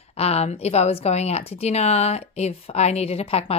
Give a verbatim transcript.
Um, if I was going out to dinner, if I needed to pack my